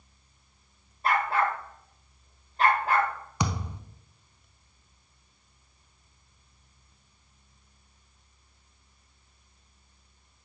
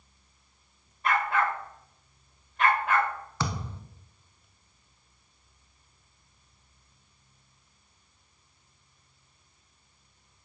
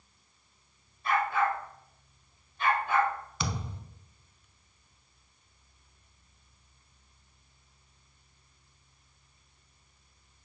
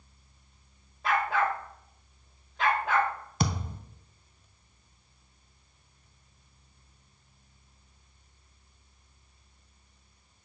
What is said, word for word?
(no speech)